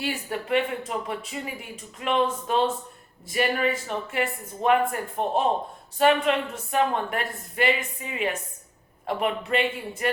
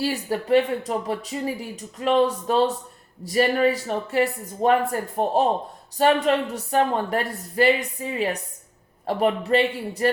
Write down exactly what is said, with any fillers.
is the perfect opportunity to close those generational curses once and for all. So I'm talking to someone that is very serious about breaking generational